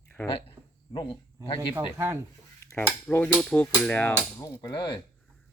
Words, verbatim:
ลงถ้าคลิปเข้าข้างครับลง ยูทูบ พุ่นแล้วลงไปเลย